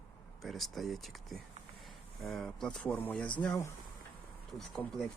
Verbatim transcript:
перестає тікти. Платформу я зняв. Тут в комплекті